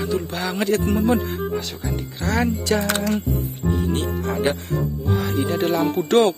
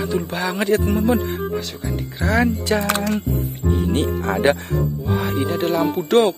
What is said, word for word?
Mantul banget ya teman-teman. Masukkan di keranjang. Ini ada, wah ini ada lampu dog.